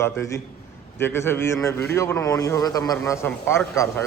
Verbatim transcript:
ਤੇ ਜੀ ਜੇ ਕਿਸੇ ਵੀਰ ਨੇ ਵੀਡੀਓ ਬਣਵਾਉਣੀ ਹੋਵੇ ਤਾਂ ਮੇਰੇ ਨਾਲ ਸੰਪਰਕ ਕਰ ਸਕਦੇ।